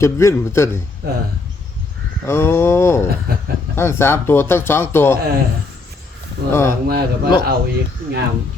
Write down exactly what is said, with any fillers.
จนวิ่นมันตัวนี่เออโอ้ทั้งสามตัวทั้งสองตัวเออมากับว่าเอาอีกงาม